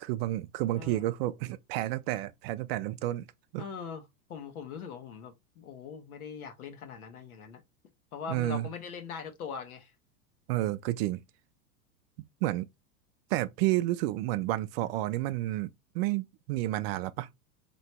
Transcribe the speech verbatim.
คือบางคือเอบางทีก็คือ อ แพ้ตั้งแต่แพ้ตั้งแต่เริ่มต้น เออผมผมรู้สึกว่าผมแบบโอ้ไม่ได้อยากเล่นขนาดนั้นนะอย่างนั้นนะเพราะว่าเออเราก็ไม่ได้เล่นได้ทุกตัวไงเออก็จริงเหมือนแต่พี่รู้สึกเหมือน One for All นี่มันไม่มีมานานแล้วปะ